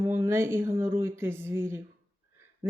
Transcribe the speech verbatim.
Тому не ігноруйте звірів.